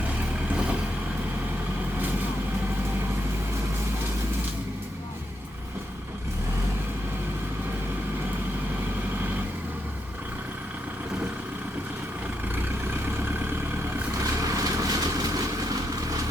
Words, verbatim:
(no speech)